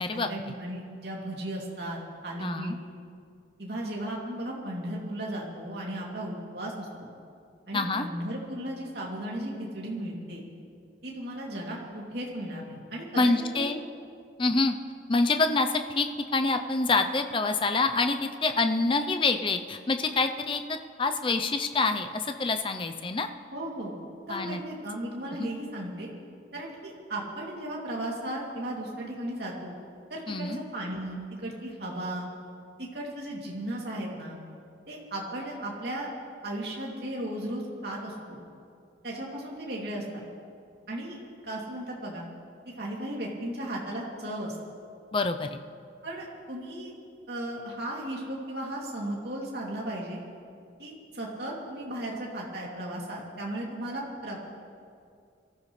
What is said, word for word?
अरे काही-काही बापरे! ठिकाणी ज्या भजी असतात, थालीपीठ हां. किंवा जेव्हा आपण बघा पंढरपूरला जातो आणि आपला उपवास असतो आणि हां, हां. पंढरपूरला जी साबुदाण्याची खिचडी मिळते, ती तुम्हाला जगात कुठेच मिळणार नाही आणि कदाचित म्हणजे ती हं, हं. म्हणजे बघ ना, असं ठिकठिकाणी आपण जातोय प्रवासाला आणि तिथले अन्नही वेगळे, म्हणजे काहीतरी एक खास वैशिष्ट्य आहे, असं तुला सांगायचंय ना? हो, हो. का वाह! माहिती का, नक्कीच. मी तुम्हाला हं, हेही सांगते, कारण की आपण जेव्हा प्रवासात किंवा दुसऱ्या ठिकाणी जातो, तर हं. तिकडचं पाणी, तिकडची हवा, तिकडचं जे जिन्नस आहेत ना, ते आपण आपल्या आयुष्यात जे रोज-रोज खात असतो, त्याच्यापासून ते वेगळे असतात. आणि का असं म्हणतात बघा, की काही-काही व्यक्तींच्या हाताला चव असते. बरोबर आहे. पण तुम्ही अ, हा हिशोब किंवा हा समतोल साधला पाहिजे, की सतत तुम्ही बाहेरचं खाताय प्रवासात, त्यामुळे तुम्हाला प्र